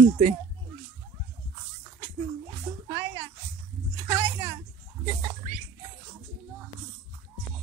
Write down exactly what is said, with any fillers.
Ay na. Ay na.